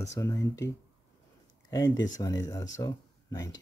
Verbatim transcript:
also ninety, and this one is also ninety.